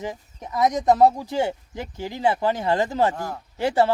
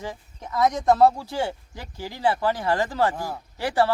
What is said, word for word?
કે આ જે તમાકુ છે જે ખેડી નાખવાની હાલતમાં હતી એ તમાકુ